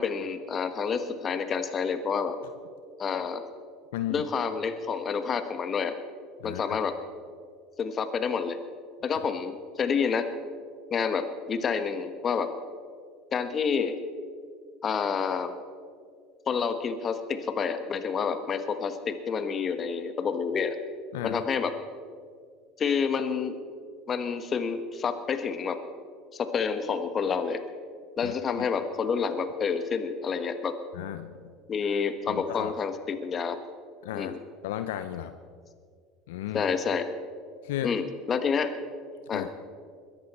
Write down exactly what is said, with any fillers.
เป็นทางเลือกสุดท้ายในการใช้เลยเพราะว่าแบบด้วยความเล็กของอนุภาคของมันด้วยมันสามารถแบบซึมซับไปได้หมดเลยแล้วก็ผมเคยได้ยินนะงานแบบวิจัยหนึ่งว่าแบบการที่คนเรากินพลาสติกเข้าไปอ่ะหมายถึงว่าแบบไมโครพลาสติกที่มันมีอยู่ในระบบนิเวศมันทำให้แบบคือมันมันซึมซับไปถึงแบบสเปิร์มของคนเราเลยแล้วจะทำให้แบบคนรุ่นหลังแบบเออขึ้นอะไรเงี้ยแบบมีความบกพร่องทางสติปัญญากับร่างกายอย่างเงี้ยใช่ใช่คือแล้วทีนี้อ่ะ